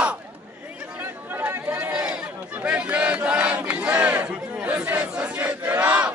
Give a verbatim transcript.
Będziemy dla nich, że société là